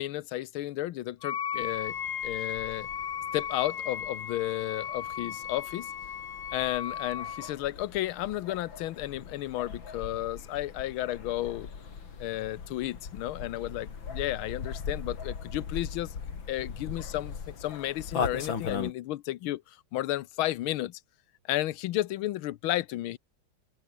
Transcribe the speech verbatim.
minutes I stayed in there, the doctor uh, uh, stepped out of, of the of his office, and and he says like, okay, I'm not gonna attend any anymore because I I gotta go uh, to eat, no? And I was like, yeah, I understand, but uh, could you please just uh, give me some some medicine or Fuck anything? something. I mean, Um, it will take you more than five minutes. And he just even replied to me.